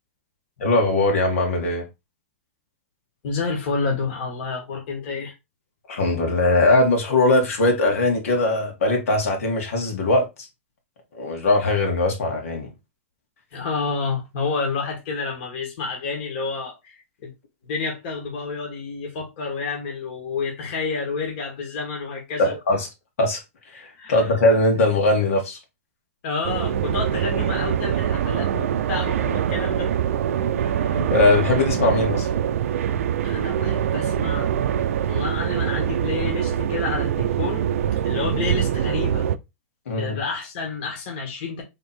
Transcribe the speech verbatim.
ايه الاخبار يا عم؟ عامل ايه؟ زي الفل يا دوحة، والله اخبارك انت ايه؟ الحمد لله، قاعد مسحول والله في شويه اغاني كده، بقالي بتاع ساعتين مش حاسس بالوقت ومش بعمل حاجه غير اني بسمع اغاني. اه، هو الواحد كده لما بيسمع اغاني اللي هو الدنيا بتاخده بقى ويقعد يفكر ويعمل ويتخيل ويرجع بالزمن وهكذا. حصل حصل. تقعد تخيل ان انت المغني نفسه. اه، وتقعد تغني معاه وتعمل حفلات وبتاع والكلام ده. أه، بتحب تسمع مين بس؟ انا بحب اسمع. والله يا معلم، انا عندي بلاي ليست كده على التليفون، اللي هو بلاي ليست غريبة. مم. بأحسن أحسن عشرين